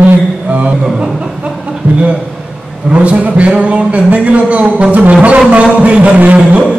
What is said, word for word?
പിന്നെ റോഷന്റെ പേരുള്ളതുകൊണ്ട് എന്തെങ്കിലുമൊക്കെ കുറച്ച് ബഹളം ഉണ്ടാവും എന്ന് എനിക്കറിയായിരുന്നു.